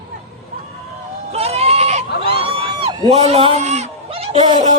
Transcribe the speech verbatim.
walang